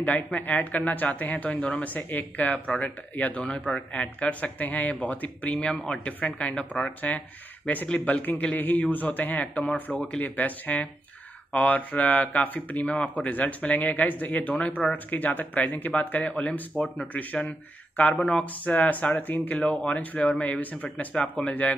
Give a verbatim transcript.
Diet में add करना चाहते हैं तो इन दोनों में से एक प्रोडक्ट या दोनों ही प्रोडक्ट ऐड कर सकते हैं। ये बहुत ही प्रीमियम और डिफरेंट काइंड ऑफ प्रोडक्ट्स हैं, बेसिकली बल्किंग के लिए ही यूज़ होते हैं, एक्टोमोर फ्लोगो के लिए बेस्ट हैं और काफ़ी प्रीमियम आपको रिजल्ट्स मिलेंगे गाइज। ये दोनों ही प्रोडक्ट्स की जहाँ तक प्राइसिंग की बात करें, ओलिम्प स्पोर्ट न्यूट्रिशन कार्बोनॉक्स साढ़े तीन किलो ऑरेंज फ्लेवर में एविसन फिटनेस पे आपको मिल जाएगा।